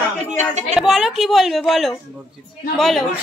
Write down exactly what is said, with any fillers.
বলো কি বলবে, বলো বলো।